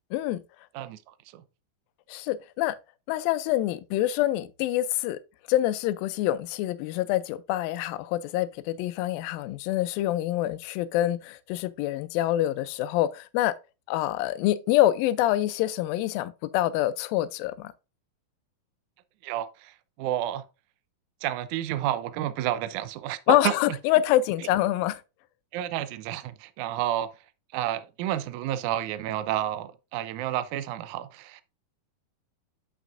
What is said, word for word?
嗯。那你说你说。是，那那像是你比如说你第一次真的是鼓起勇气的，比如说在酒吧也好，或者在别的地方也好，你真的是用英文去跟就是别人交流的时候，那，呃，你你有遇到一些什么意想不到的挫折吗？有，我讲的第一句话，我根本不知道我在讲什么。哦，因为太紧张了吗？因为太紧张，然后，呃，英文程度那时候也没有到呃，也没有到非常的好。